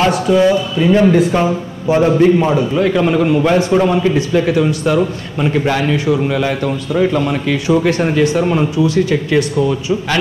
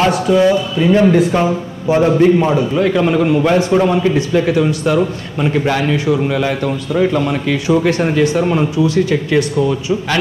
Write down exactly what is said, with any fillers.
Last uh, premium discount for the big model. ఇక్కడ మనకు mobiles కూడా మనకి డిస్ప్లేకి అయితే ఉంచుతారు. మనకి బ్రాండ్ న్యూ షోరూమ్ లో ఎలా అయితే ఉంచుతారో ఇట్లా మనకి షోకేస్ అనేది చేస్తారు. మనం చూసి చెక్ చేసుకోవచ్చు.